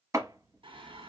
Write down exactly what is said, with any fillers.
(no speech)